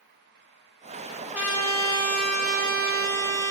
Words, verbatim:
(no speech)